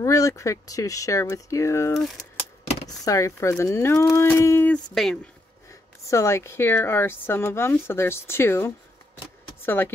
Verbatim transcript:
really quick to share with you. Sorry for the noise. Bam. So like here are some of them. So there's two. So like